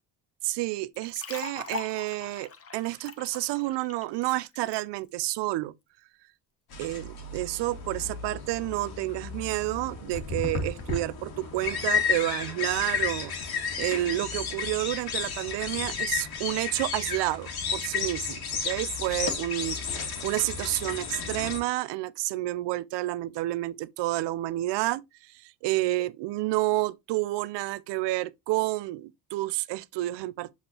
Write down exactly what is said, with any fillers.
Sí, es que eh, en estos procesos uno no, no está realmente solo. Eh, eso, por esa parte, no tengas miedo de que estudiar por tu cuenta te va a aislar o el- lo que ocurrió durante la pandemia es un hecho aislado por sí mismo, ¿ok? Fue un- una situación extrema en la que se vio envuelta lamentablemente toda la humanidad. Eh, no tuvo nada que ver con tus estudios en particular